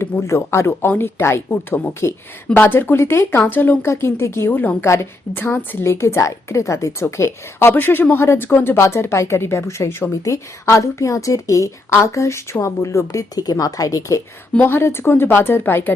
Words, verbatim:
মূল্য আরও অনেকটাই ঊর্ধ্বমুখী। বাজারগুলিতে কাঁচা লঙ্কা কিনতে গিয়েও লঙ্কার ঝাঁঝ লেগে যায় ক্রেতাদের চোখে। অবশেষে মহারাজগঞ্জ বাজার পাইকারি ব্যবসায়ী সমিতি আলু পেঁয়াজের এই আকাশ ছোঁয়া মূল্য বৃদ্ধিকে মাথায় রেখে মহারাজগঞ্জ বাজার পাইকারি